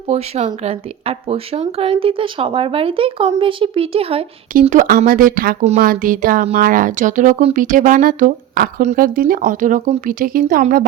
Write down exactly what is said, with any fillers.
পৌষ সংক্রান্তি। আর পৌষ সংক্রান্তিতে সবার বাড়িতেই কম বেশি পিঠে হয়, কিন্তু আমাদের ঠাকুমা দিদা মারা যত রকম পিঠে বানাতো এখনকার দিনে অত রকম পিঠে কিন্তু আমরা